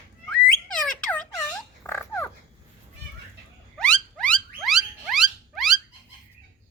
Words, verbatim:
(no speech)